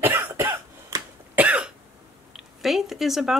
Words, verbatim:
Faith is about